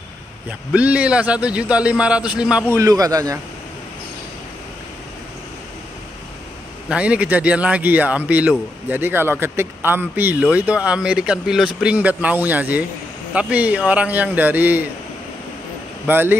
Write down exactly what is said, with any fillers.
Ya belilah satu juta lima ratus lima puluh katanya. Nah ini kejadian lagi ya Ampilo. Jadi kalau ketik Ampilo itu American Pillow Spring Bed maunya sih. Tapi orang yang dari Bali